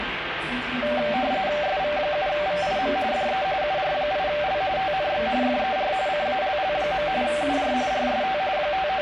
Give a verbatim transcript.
(no speech)